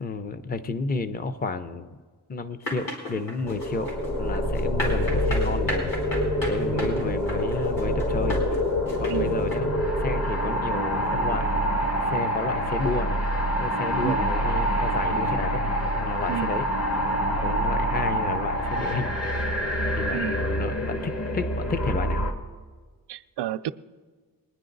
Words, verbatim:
Ừ, tài chính thì nó khoảng năm triệu đến mười triệu là sẽ mua được một cái xe ngon rồi. Đấy là mấy người mới mới tập chơi. Còn bây giờ nhá, xe thì có nhiều phân loại. Xe có loại xe đua này, cái xe đua này nó có giải đua xe đạp ấy, là loại xe đấy. Còn loại hai là loại xe địa hình. Thì bạn, bạn thích thích bạn thích thể loại nào? Ờ, tức